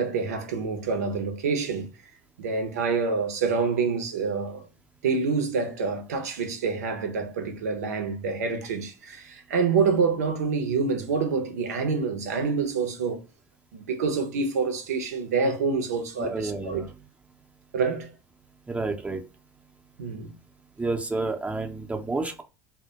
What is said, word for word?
that they have to move to another location, their entire surroundings, uh, they lose that uh, touch which they have with that particular land, their heritage. And what about not only humans? What about the animals? Animals also, because of deforestation, their homes also are Yeah, yeah, yeah. destroyed, right? Right, right. Mm. Yes, uh, and the most